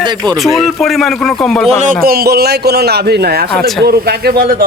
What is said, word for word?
চুল পরিমাণ কোনো কম্বল কোনো কম্বল নাই, কোনো নাভি নাই। আসলে গরু কাকে বলে